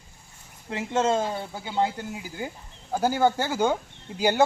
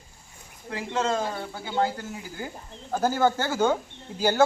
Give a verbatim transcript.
Sprinkler ಬಗ್ಗೆ ಮಾಹಿತಿಯನ್ನು ನೀಡಿದ್ವಿ. ಅದನ್ನು ಇವಾಗ ತೆಗೆದು ಇದು ಎಲ್ಲೋ